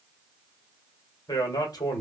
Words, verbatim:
They are not torn.